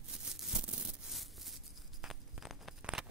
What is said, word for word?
(no speech)